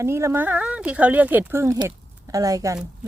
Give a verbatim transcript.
อันนี้ละมั้งที่เขาเรียกเห็ดพึ่งเห็ดอะไรกัน